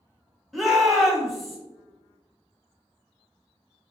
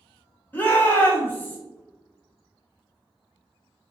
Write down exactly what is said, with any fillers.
Loose!